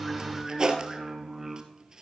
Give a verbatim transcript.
(no speech)